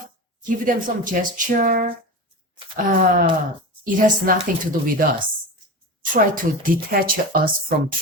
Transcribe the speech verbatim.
give them some gesture. Uh, it has nothing to do with us. Try to detach us from truth.